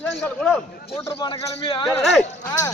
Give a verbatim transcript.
கூட்டுப்பான கிளம்பி